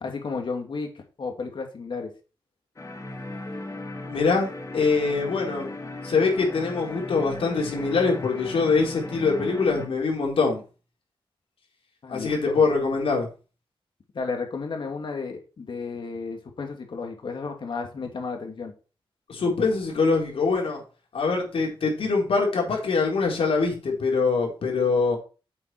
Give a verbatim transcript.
así como John Wick o películas similares. Mirá, eh, bueno, se ve que tenemos gustos bastante similares porque yo de ese estilo de películas me vi un montón. Así que te puedo recomendar. Dale, recomiéndame una de, de suspenso psicológico, eso es lo que más me llama la atención. Suspenso psicológico, bueno, a ver, te, te tiro un par, capaz que alguna ya la viste, pero, pero